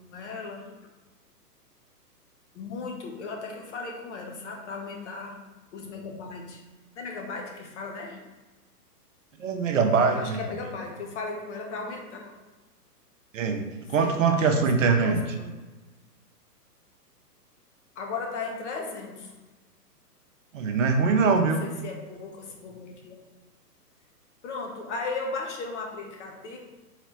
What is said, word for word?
ela, muito. Eu até que eu falei com ela, sabe? Para aumentar os megabytes. Não é megabyte que fala, né? É megabyte. Acho que é megabyte. Eu falei com ela para aumentar. É. Quanto, quanto que é a sua internet? Agora está em trezentos. Olha, não é ruim não, viu? Não sei se é pouco, se for muito. Pronto, aí eu baixei um aplicativo